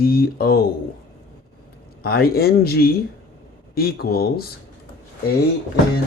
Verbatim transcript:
D O. ing equals A N